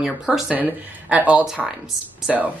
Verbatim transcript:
your person at all times. So